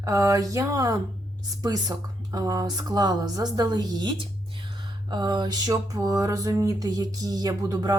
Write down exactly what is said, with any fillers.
Я список склала заздалегідь, щоб розуміти, які я буду брати